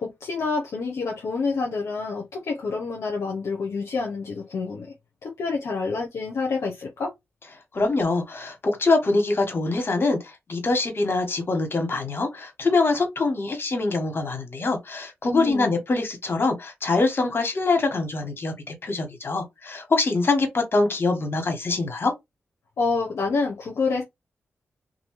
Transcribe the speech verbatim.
복지나 분위기가 좋은 회사들은 어떻게 그런 문화를 만들고 유지하는지도 궁금해. 특별히 잘 알려진 사례가 있을까? 그럼요. 복지와 분위기가 좋은 회사는 리더십이나 직원 의견 반영, 투명한 소통이 핵심인 경우가 많은데요. 구글이나 음, 넷플릭스처럼 자율성과 신뢰를 강조하는 기업이 대표적이죠. 혹시 인상 깊었던 기업 문화가 있으신가요? 어, 나는 구글의